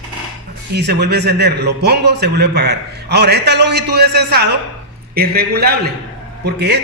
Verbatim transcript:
y se vuelve a encender. Lo pongo, se vuelve a apagar. Ahora, esta longitud de sensado es regulable, porque